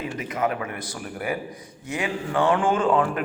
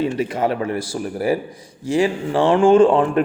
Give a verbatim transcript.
இன்றைக்கு காலவெளியில் சொல்லுகிறேன். ஏன் நானூறு ஆண்டு